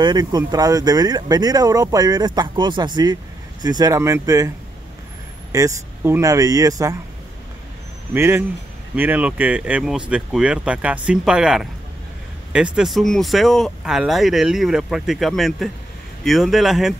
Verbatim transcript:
haber encontrado, de venir, venir a Europa y ver estas cosas así, sinceramente es una belleza. Miren, miren lo que hemos descubierto acá sin pagar. Este es un museo al aire libre prácticamente, y donde la gente